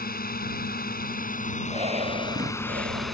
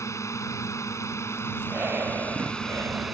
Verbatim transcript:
(no speech)